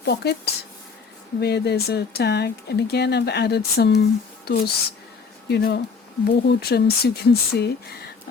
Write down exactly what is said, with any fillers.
pocket where there's a tag, and again I've added some those you know boho trims, you can see.